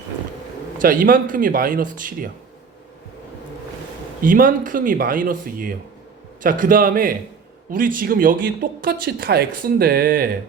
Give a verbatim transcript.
자, 이만큼이 마이너스 칠이야. 이만큼이 마이너스 이예요. 자, 그 다음에 우리 지금 여기 똑같이 다 x인데